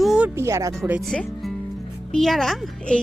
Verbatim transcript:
প্রচুর পিয়ারা ধরেছে। পিয়ারা এই